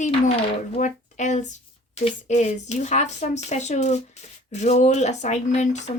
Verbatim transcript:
See more what else this is. You have some special role assignment, some